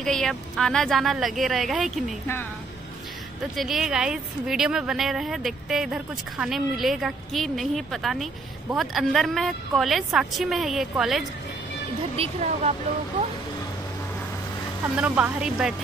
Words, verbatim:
गई अब आना जाना लगे रहेगा, है कि नहीं? हाँ। तो चलिए गाइस वीडियो में बने रहे, देखते हैं इधर कुछ खाने मिलेगा कि नहीं, पता नहीं। बहुत अंदर में है कॉलेज, साक्षी में है ये कॉलेज, इधर दिख रहा होगा आप लोगों को। हम दोनों बाहर ही बैठे